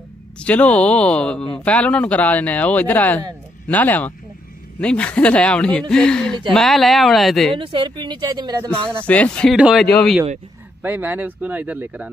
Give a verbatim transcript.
चलो पहल उन्होंने करा देने वो इधर आया ना लिया नहीं मैं तो ले आनी मैं ले आना है सिर पीनी चाहिए मेरा दिमाग ना सिर पीड़ हो जो भी हो भाई मैंने उसको ना इधर लेकर आना।